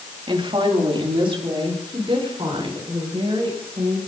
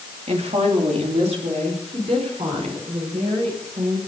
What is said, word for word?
And finally, in this way, he did find the very same